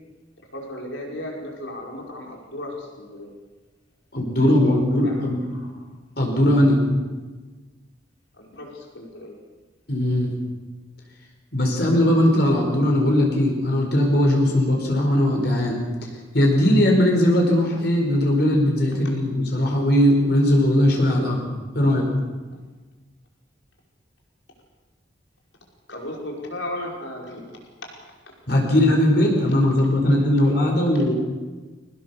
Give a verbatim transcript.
الفترة اللي جاية ديت نطلع على مطعم قدورة في اسكندرية. قدورة قدورة قدورة أنا قدورة في اسكندرية. بس قبل بقى نطلع على القدورة أنا بقول لك إيه، أنا قلت لك بابا جونسون بقى بصراحة أنا جعان، يا تجيلي يا إما ننزل دلوقتي نروح إيه نضرب لنا البيتزايتين بصراحة وإيه وننزل والله شوية على القهوة، إيه رأيك؟ طب اظبط بقى وأنا هتجيلي يعني البيت؟ أنا هظبط أنا الدنيا والقعدة و